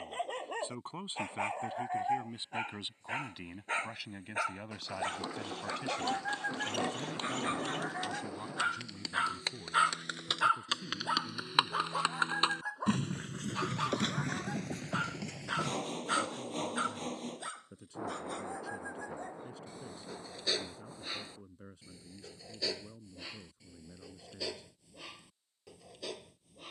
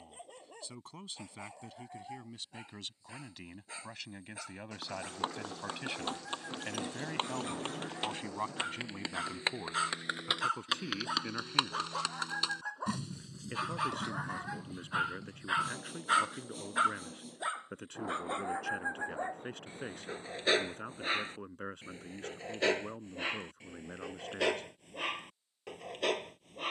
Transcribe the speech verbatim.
So close, in fact, that he could hear Miss Baker's grenadine brushing against the other side of the thin partition, and a very elbow while she rocked gently back and forth, a cup of tea in her hand. It hardly seemed to Miss Baker that she was actually looking above ground, that the two of them were chatting together, face to face, and without the dreadful embarrassment that used to overwhelm them both when they met on the stairs.